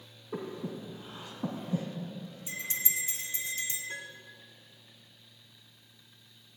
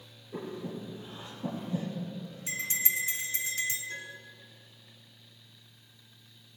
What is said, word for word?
(no speech)